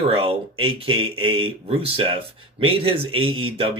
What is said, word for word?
Miro, aka Rusev, made his A E W